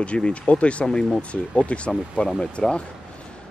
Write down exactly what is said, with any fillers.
dziewięć o tej samej mocy, o tych samych parametrach.